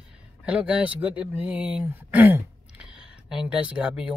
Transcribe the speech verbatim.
Hello guys, good evening. Ayun guys, grabe yung